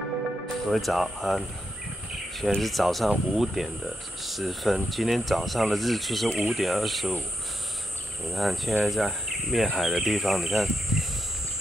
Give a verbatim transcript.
各位早安，现在是早上五点的十分。今天早上的日出是五点二十五。你看现在在面海的地方，你看